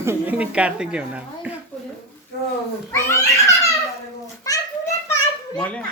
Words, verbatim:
ini कार्तिक घेऊन